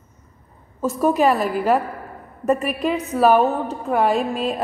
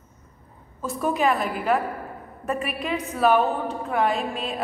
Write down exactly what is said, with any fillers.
उसको क्या लगेगा, द क्रिकेट्स लाउड क्राई में